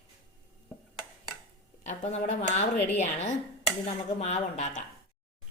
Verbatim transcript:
അപ്പോൾ നമ്മുടെ മാവ് റെഡിയാണ്. ഇനി നമുക്ക് മാവ് ഉണ്ടാക്കാം.